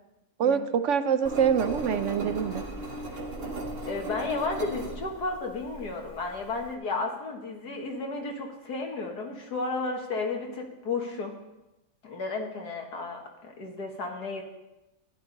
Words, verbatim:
Onu o kadar fazla sevmiyorum ama eğlenceliydi. Ee, ben yabancı dizi çok fazla bilmiyorum. Ben yabancı ya aslında dizi izlemeyi de çok sevmiyorum. Şu aralar işte evde bir tık boşum. Dedim ki ne aa, izlesem ne